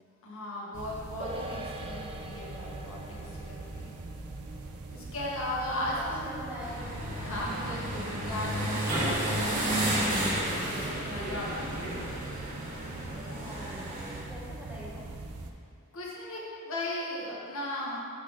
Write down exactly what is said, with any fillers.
हाँ, बहुत बहुत ज़्यादा एक्सपेंसिव है भाई, बहुत एक्सपेंसिव। इसके अलावा आज क्या चल रहा है? काम कर यार कैसे बताइए? कुछ नहीं भाई, अपना